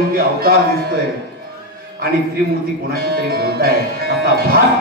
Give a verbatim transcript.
अवतार दिसतोय आणि त्रिमूर्ती कोणाची तरी बोलताय असा भाग